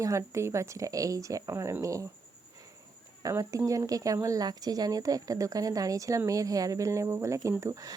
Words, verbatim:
হাঁটতেই পারছি না। এই যে আমার মেয়ে, আমার তিনজনকে কেমন লাগছে জানিয়ে তো। একটা দোকানে দাঁড়িয়েছিলাম মেয়ের হেয়ার বেল নেবো বলে, কিন্তু